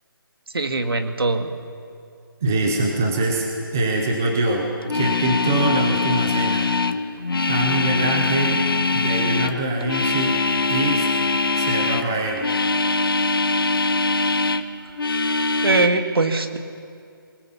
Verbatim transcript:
Sí, bueno, todo. Listo, entonces eh, sigo yo. ¿Quién pintó La Última Cena? A. Miguel Ángel, B. Leonardo da Vinci y C. Rafael. Eh, pues